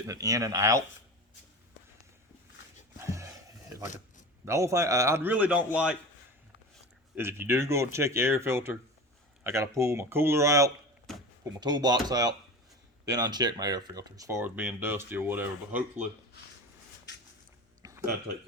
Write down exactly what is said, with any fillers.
getting it in and out. Like a, the whole thing I, I really don't like is if you do go to check your air filter, I gotta pull my cooler out, pull my toolbox out, then uncheck my air filter as far as being dusty or whatever. But hopefully that'll take